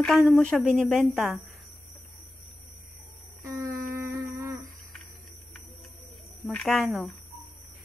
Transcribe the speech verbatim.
Magkano mo siya binibenta? Uh, Magkano?